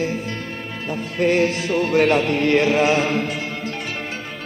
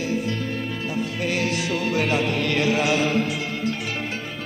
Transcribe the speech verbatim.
La fe sobre la tierra